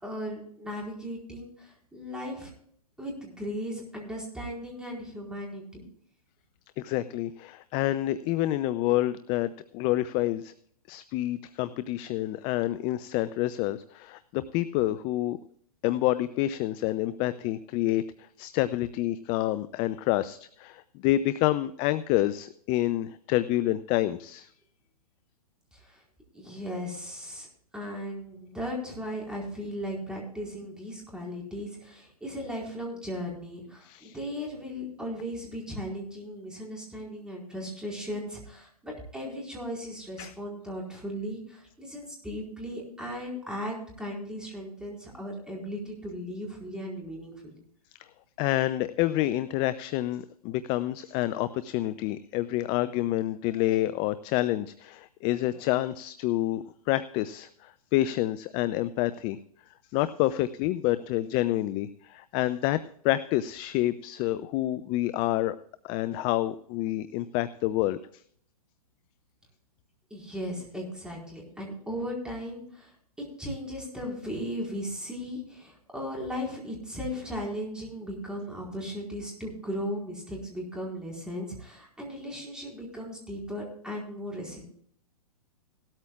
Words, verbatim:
uh, navigating life with grace, understanding, and humanity. Exactly. And even in a world that glorifies speed, competition, and instant results, the people who embody patience and empathy create stability, calm, and trust. They become anchors in turbulent times. Yes, and that's why I feel like practicing these qualities is a lifelong journey. There will always be challenging, misunderstanding, and frustrations, but every choice is respond thoughtfully, listens deeply, and act kindly strengthens our ability to live fully and meaningfully. And every interaction becomes an opportunity. Every argument, delay, or challenge is a chance to practice patience and empathy, not perfectly, but uh, genuinely. And that practice shapes uh, who we are and how we impact the world. Yes, exactly. And over time, it changes the way we see uh, life itself. Challenging become opportunities to grow, mistakes become lessons, and relationship becomes deeper and more reci-